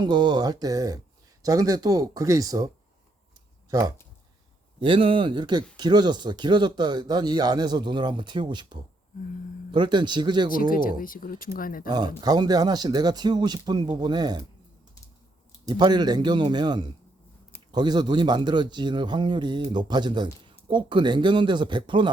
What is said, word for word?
거 할 때, 자 근데 또 그게 있어. 자 얘는 이렇게 길어졌어. 길어졌다. 난 이 안에서 눈을 한번 틔우고 싶어. 음. 그럴 땐 지그재그로, 지그재그식으로 중간에다 어, 가운데 하나씩 내가 틔우고 싶은 부분에 이파리를 음. 남겨 놓으면 거기서 눈이 만들어지는 확률이 높아진다. 꼭 그 남겨 놓은 데서 백 퍼센트